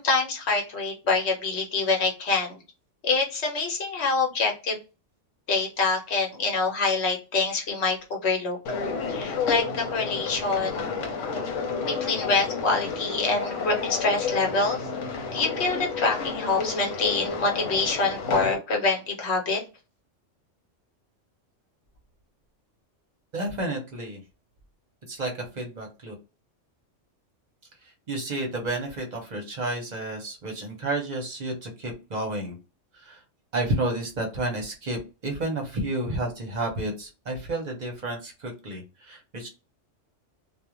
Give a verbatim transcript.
sometimes heart rate variability when I can. It's amazing how objective data can, you know, highlight things we might overlook, like the correlation between rest quality and r- stress levels. Do you feel that tracking helps maintain motivation for preventive habits? Definitely. It's like a feedback loop. You see the benefit of your choices, which encourages you to keep going. I've noticed that when I skip even a few healthy habits, I feel the difference quickly, which